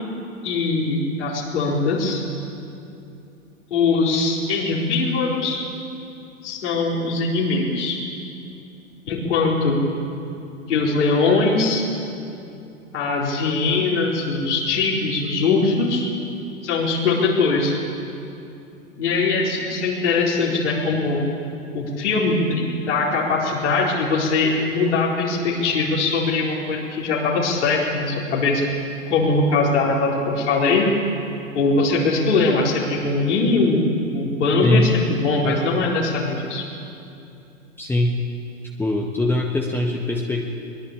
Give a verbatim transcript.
e as plantas, os herbívoros são os inimigos, enquanto que os leões, as hienas, os tigres, os ursos são os protetores. E aí isso é interessante, né? Como o filme dá a capacidade de você mudar a perspectiva sobre uma coisa que já estava certa na sua cabeça, como no caso da relação que eu falei, ou você pensa que o leão é sempre ruim, o bando é sempre bom, mas não é necessariamente isso. Sim, tipo, tudo é uma questão de perspectiva.